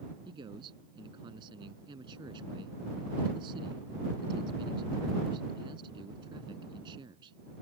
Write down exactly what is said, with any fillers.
He goes, in a condescending, amateurish way, into the city, attends meetings of drivers, and has to do with traffic and shares.